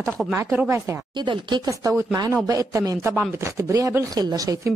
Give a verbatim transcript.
هتاخد معاكي ربع ساعه كده. الكيكه استوت معانا وبقت تمام. طبعا بتختبريها بالخله، شايفين